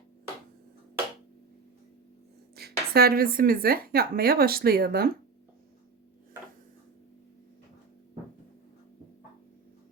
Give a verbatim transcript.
servisimizi yapmaya başlayalım.